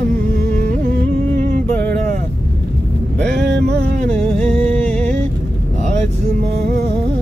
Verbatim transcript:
बड़ा बेईमान है आजमा